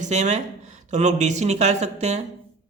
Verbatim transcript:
Same है तो हम लोग डी सी निकाल सकते हैं।